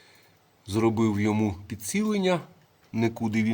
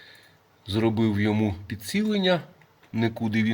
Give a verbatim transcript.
зробив йому підсилення, нікуди він